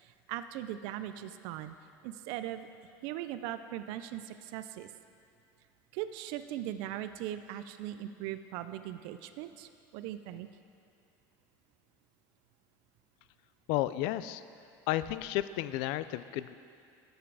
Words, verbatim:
after the damage is done instead of hearing about prevention successes. Could shifting the narrative actually improve public engagement? What do you think? Well, yes, I think shifting the narrative could